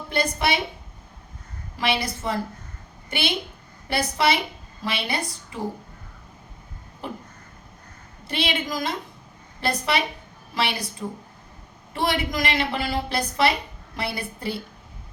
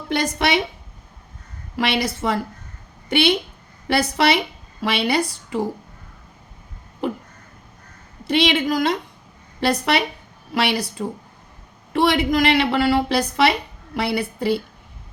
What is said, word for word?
plus five minus one. three plus five minus two. Put three எடுக்கணும்னா plus five minus two. two எடுக்கணும்னா என்ன பண்ணணும் plus five minus three.